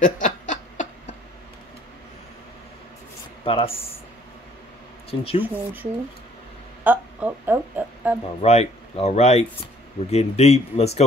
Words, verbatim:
Paras. Chinchu. Oh, oh, oh, oh, oh. All right, all right. We're getting deep. Let's go.